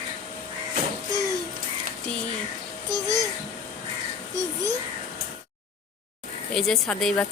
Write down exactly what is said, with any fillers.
এই যে ছাদেই বাচ্চা